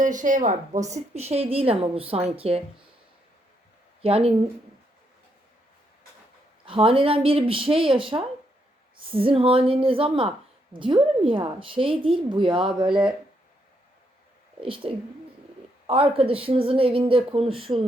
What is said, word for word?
Şey var, basit bir şey değil ama bu sanki. Yani haneden biri bir şey yaşar, sizin haneniz, ama diyorum ya, şey değil bu ya, böyle işte arkadaşınızın evinde konuşulmuş.